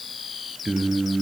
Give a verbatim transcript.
Do